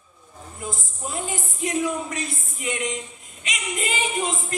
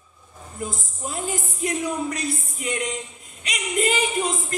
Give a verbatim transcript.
los cuales si el hombre hiciere, en ellos